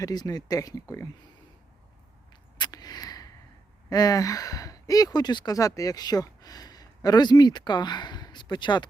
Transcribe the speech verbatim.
різною технікою. Е, і хочу сказати, якщо розмітка спочатку